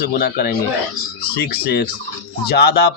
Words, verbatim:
गुना करेंगे six x ज़्यादा